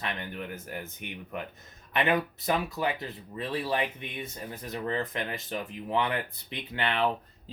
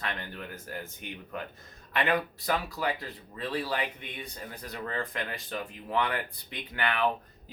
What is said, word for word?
time into it as, as he would put. I know some collectors really like these, and this is a rare finish, so if you want it, speak now.